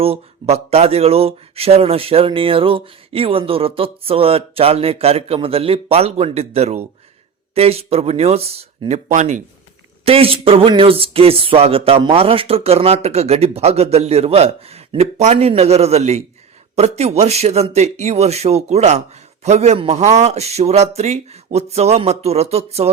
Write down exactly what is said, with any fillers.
ಭಕ್ತಾದಿಗಳು ಶರಣ ಶರಣೀಯರು ಈ ಒಂದು ರಥೋತ್ಸವ ಚಾಲನೆ ಕಾರ್ಯಕ್ರಮದಲ್ಲಿ ಪಾಲ್ಗೊಂಡಿದ್ದರು. ತೇಜ್ ಪ್ರಭು ನ್ಯೂಸ್ ನಿಪ್ಪಾಣಿ. ತೇಜ್ ಪ್ರಭು ನ್ಯೂಸ್ಗೆ ಸ್ವಾಗತ. ಮಹಾರಾಷ್ಟ್ರ ಕರ್ನಾಟಕ ಗಡಿ ಭಾಗದಲ್ಲಿರುವ ನಿಪ್ಪಾಣಿ ನಗರದಲ್ಲಿ ಪ್ರತಿ ವರ್ಷದಂತೆ ಈ ವರ್ಷವೂ ಕೂಡ ಭವ್ಯ ಮಹಾಶಿವರಾತ್ರಿ ಉತ್ಸವ ಮತ್ತು ರಥೋತ್ಸವ